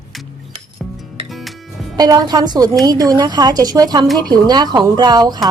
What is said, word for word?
ไปลองทำสูตรนี้ดูนะคะจะช่วยทำให้ผิวหน้าของเราค่ะ